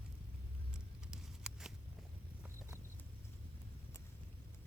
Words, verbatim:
(no speech)